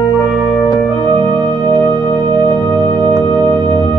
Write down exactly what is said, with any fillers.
(no speech)